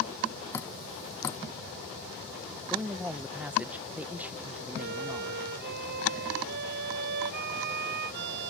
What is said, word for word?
Going along the passage, they issue into the main yard.